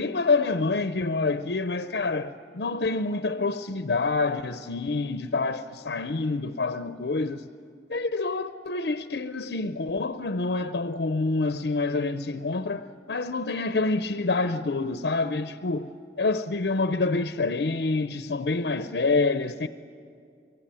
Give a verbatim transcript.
prima da minha mãe que mora aqui, mas, cara, não tenho muita proximidade, assim, de estar, tipo, saindo, fazendo coisas. Vez ou outra a gente ainda se encontra, não é tão comum assim, mas a gente se encontra, mas não tem aquela intimidade toda, sabe? É tipo, elas vivem uma vida bem diferente, são bem mais velhas, têm